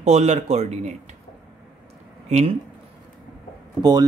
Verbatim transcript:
polar coordinate. In polar